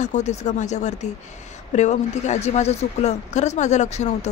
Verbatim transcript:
दाखवतेस का माझ्यावरती? प्रेमा म्हणते की आजी माझं चुकलं, खरंच माझं लक्ष नव्हतं.